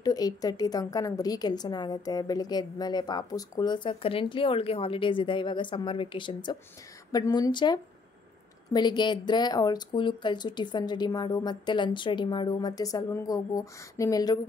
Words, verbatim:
To eight thirty ತನಕ ನಂಗೆ ಬರೀ ಕೆಲಸನೇ ಆಗುತ್ತೆ. ಬೆಳಿಗ್ಗೆ ಎದ್ಮೇಲೆ ಪಾಪು ಸ್ಕೂಲು ಸಹ ಕರೆಂಟ್ಲಿ ಅವಳಿಗೆ ಹಾಲಿಡೇಸ್ ಇದೆ ಇವಾಗ ಸಮ್ಮರ್ ವೆಕೇಷನ್ಸು. ಬಟ್ ಮುಂಚೆ ಬೆಳಿಗ್ಗೆ ಎದ್ದರೆ ಅವಳು ಸ್ಕೂಲಿಗೆ ಕಳಿಸು, ಟಿಫನ್ ರೆಡಿ ಮಾಡು, ಮತ್ತು ಲಂಚ್ ರೆಡಿ ಮಾಡು, ಮತ್ತು ಸಲೂನ್ಗೆ ಹೋಗು, ನಿಮ್ಮೆಲ್ರಿಗೂ